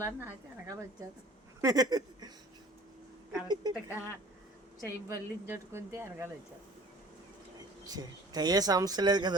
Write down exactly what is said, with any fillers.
వెనకాల వచ్చారు కరెక్ట్గా చెయ్యి బల్లించుకుంటే వెనకాల వచ్చారు. అయ్యే సమస్య లేదు కదా.